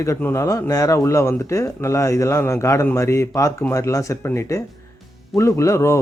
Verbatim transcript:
கட்டணுன்னாலும் நேராக உள்ளே வந்துட்டு நல்லா இதெல்லாம் நான் கார்டன் மாதிரி பார்க் மாதிரிலாம் செட் பண்ணிவிட்டு உள்ளுக்குள்ளே ரோ